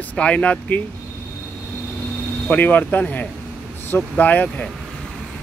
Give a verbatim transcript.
इस कायनात की परिवर्तन है, सुखदायक है।